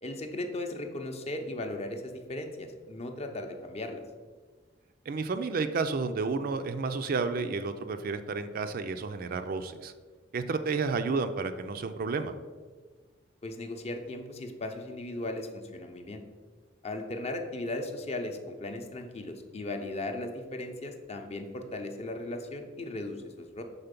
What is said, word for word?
El secreto es reconocer y valorar esas diferencias, no tratar de cambiarlas. En mi familia hay casos donde uno es más sociable y el otro prefiere estar en casa y eso genera roces. ¿Qué estrategias ayudan para que no sea un problema? Pues negociar tiempos y espacios individuales funciona muy bien. Alternar actividades sociales con planes tranquilos y validar las diferencias también fortalece la relación y reduce esos roces.